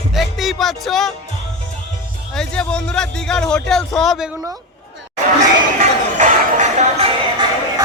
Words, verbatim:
দেখতেই পাচ্ছ এই যে বন্ধুরা দীঘার হোটেল সব এগুলো।